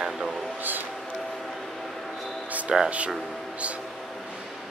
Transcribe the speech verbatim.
Candles, statues.